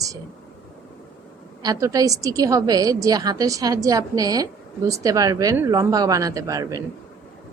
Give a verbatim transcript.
যাচ্ছে। এতটা স্টিকি হবে যে হাতের সাহায্যে আপনি বুঝতে পারবেন, লম্বা বানাতে পারবেন।